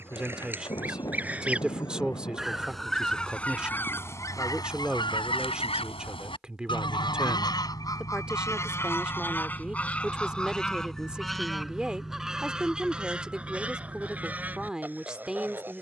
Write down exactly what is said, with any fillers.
representations to the different sources or faculties of cognition, by which alone their relation to each other can be rightly determined. The partition of the Spanish monarchy, which was meditated in sixteen ninety-eight, has been compared to the greatest political crime which stains the